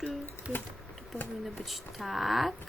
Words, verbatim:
Tu, tu, tu powinno być tak.